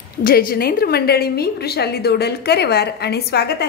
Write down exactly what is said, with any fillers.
जय जिनेंद्र मंडळी, मी वृषाली दोडल करेवार आणि स्वागत आहे